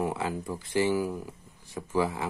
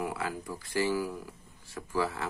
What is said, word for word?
unboxing sebuah